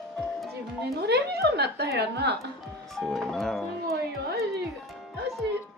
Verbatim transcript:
自分で乗れるようになったんやな。すごいな。すごいよ、足足